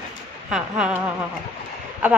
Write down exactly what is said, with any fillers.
हाँ हाँ हाँ हाँ हाँ अब